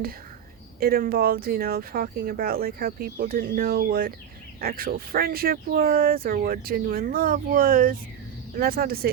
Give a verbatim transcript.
It involved, you know, talking about like how people didn't know what actual friendship was or what genuine love was. And that's not to say